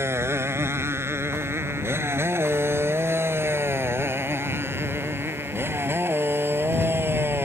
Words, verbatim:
(no speech)